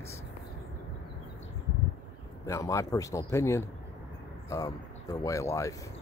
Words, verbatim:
Now, my personal opinion, um, their way of life